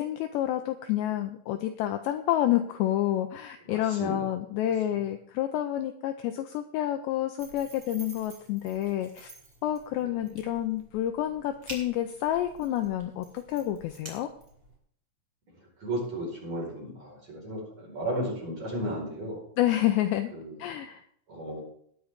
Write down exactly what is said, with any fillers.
생기더라도 그냥 어디다가 짱 박아 놓고 맞습니다. 이러면 네 맞습니다. 그러다 보니까 계속 소비하고 소비하게 되는 것 같은데 어 그러면 네네. 이런 물건 같은 게 쌓이고 나면 어떻게 하고 계세요? 그것도 정말 좀 아 제가 생각 말하면서 좀 짜증 나는데요. 네. 그 어